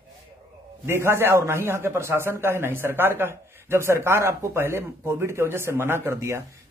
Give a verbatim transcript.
देखा जाए, और ना ही यहाँ के प्रशासन का है, ना ही सरकार का है। जब सरकार आपको पहले कोविड की वजह से मना कर दिया